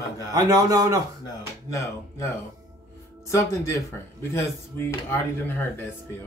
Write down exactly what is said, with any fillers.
my God. I know, no, no. No, no, no. Something different. Because we already done heard that spiel.